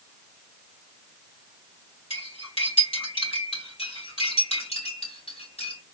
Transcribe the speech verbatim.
(no speech)